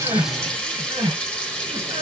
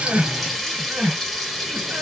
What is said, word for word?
(no speech)